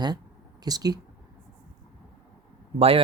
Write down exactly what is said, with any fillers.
है किसकी? बायो